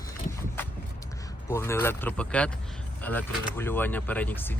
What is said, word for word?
повний електропакет, електрорегулювання передніх сидінь.